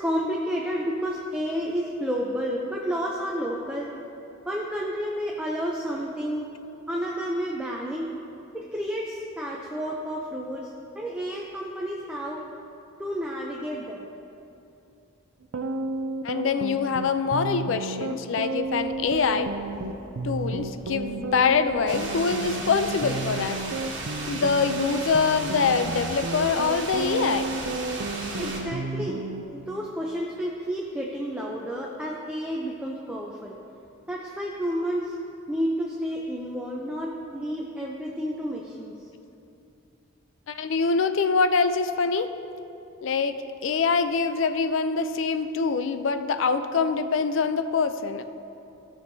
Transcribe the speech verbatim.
complicated because A is global but laws are local. One country may allow something, another may ban it. It creates patchwork of rules and A I companies have to navigate them. And then you have a moral questions like if an A I tools give bad advice, who is responsible for that? The user, the developer, or the A I? Exactly. Those questions will keep getting louder as A I becomes powerful. That's why humans need to stay involved, not leave everything to machines. And you know think what else is funny? Like A I gives everyone the same tool, but the outcome depends on the person.